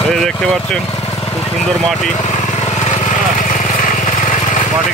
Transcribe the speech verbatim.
এই দেখতে পাচ্ছেন খুব সুন্দর মাটি।